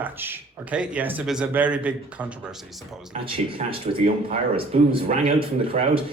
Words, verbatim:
match. Okay, yes, it was a very big controversy, supposedly. And she clashed with the umpire as boos rang out from the crowd.